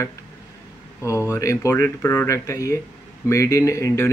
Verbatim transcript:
और imported product है ये, मेड इन इंडोनेशिया।